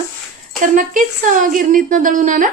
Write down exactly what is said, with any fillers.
तर नक्कीच गिरणीतनं दळून आणा.